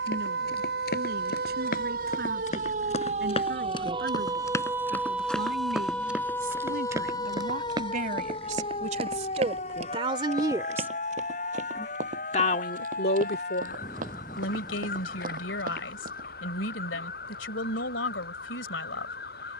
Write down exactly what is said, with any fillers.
No, only two great clouds together, and hurl a thunderbolt before the flying maiden, splintering the rocky barriers which had stood a thousand years. Bowing low before her, let me gaze into your dear eyes, and read in them that you will no longer refuse my love,